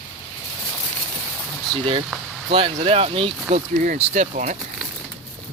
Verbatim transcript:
See there, flattens it out, and then you can go through here and step on it.